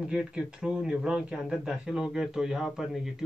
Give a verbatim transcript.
gate के through neuron के अंदर दाखिल हो गए तो यहाँ पर नेगेटिव